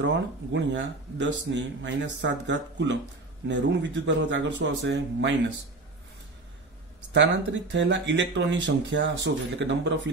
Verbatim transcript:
ત્રણ ગુણ્યા દસ ની માઇનસ સાત ઘાત કુલમ અને ઋણ વિદ્યુતભાર હોત આગળ શું આવશે માઇનસ સ્થાનાંતરિત થયેલા ઇલેક્ટ્રોનની સંખ્યા શોધો એટલે કે નંબર ઓફ